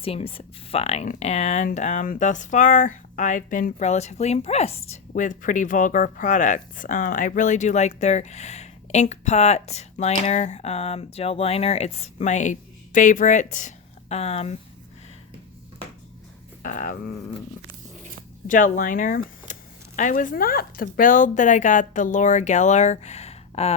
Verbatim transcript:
seems fine. And um, thus far, I've been relatively impressed with Pretty Vulgar products. Uh, I really do like their Inkpot liner, um, gel liner. It's my favorite um, um, gel liner. I was not thrilled that I got the Laura Geller